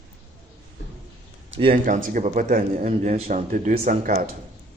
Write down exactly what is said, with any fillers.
Il y a un cantique, papa Tanya aime bien chanter deux cent quatre.